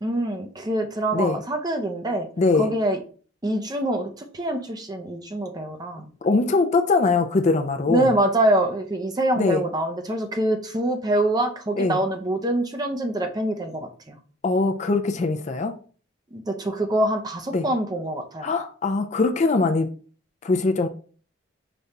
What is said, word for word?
음 그 드라마가 네. 사극인데 네. 거기에 이준호 투피엠 출신 이준호 배우랑 엄청 떴잖아요, 그 네 드라마로. 맞아요. 그 이세영 배우가 네. 나오는데 그래서 그 두 배우와 거기 예. 나오는 모든 출연진들의 팬이 된 것 같아요. 어 그렇게 재밌어요? 근데 저 그거 한 다섯 네. 번 본 것 같아요. 아 그렇게나 많이 보실 정